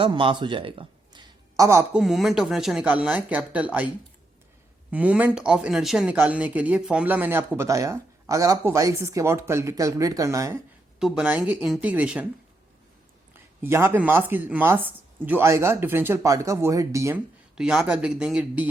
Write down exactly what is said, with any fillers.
मास हो जाएगा। अब आपको मोमेंट ऑफ इनर्शिया निकालना है, capital I. Moment of inertia निकालने के लिए फॉर्मूला मैंने आपको बताया। अगर आपको वाई एक्सिस के अबाउट कैलकुलेट करना है तो बनाएंगे इंटीग्रेशन, यहाँ पे मास की मास जो आएगा डिफरेंशियल पार्ट का वो है डीएम, तो यहाँ पे आप लिख देंगे डी